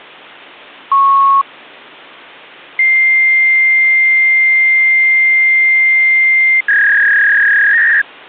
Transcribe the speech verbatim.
(no speech)